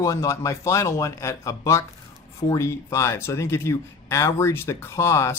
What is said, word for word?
one, my final one, at a buck forty-five. So I think if you average the cost